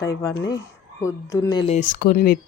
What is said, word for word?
ఇవన్నీ పొద్దున్నే లేసుకొని